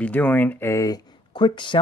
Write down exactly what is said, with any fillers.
be doing a quick sound